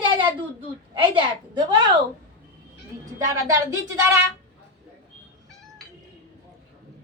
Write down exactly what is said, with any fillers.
দুধ দুধ এই দেখ দেবো দিচ্ছি দাঁড়া দাঁড়া দিচ্ছি দাঁড়া